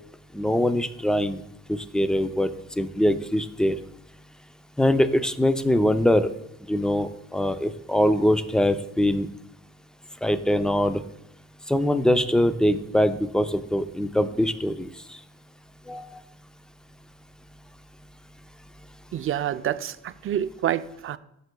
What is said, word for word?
No one is trying to scare you, but simply exists there. And it makes me wonder, you know, uh, if all ghosts have been frightened or someone just uh, take back because of the incomplete stories. Yeah, that's actually quite fun.